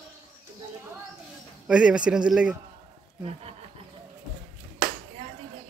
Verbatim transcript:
वैसे बस सिरंज लेके